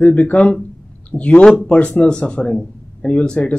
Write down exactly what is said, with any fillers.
will become your personal suffering, and you will say it is